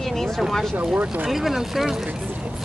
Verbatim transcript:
In Eastern Washington. I live in Thursday.